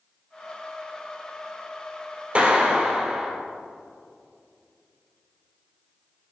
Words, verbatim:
(no speech)